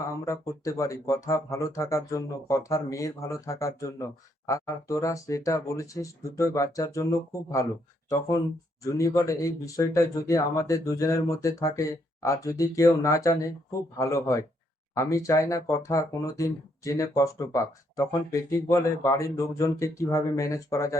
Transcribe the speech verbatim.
আমরা করতে পারি কথা ভালো থাকার জন্য, কথার মেয়ের ভালো থাকার জন্য, আর তোরা সেটা বলেছিস দুটোই বাচ্চার জন্য খুব ভালো। তখন জুনি বলে, এই বিষয়টা যদি আমাদের দুজনের মধ্যে থাকে আর যদি কেউ না জানে খুব ভালো হয়, আমি চাই না কথা কোনোদিন জেনে কষ্ট পাক। তখন পেটিক বলে, বাড়ির লোকজনকে কিভাবে ম্যানেজ করা যায়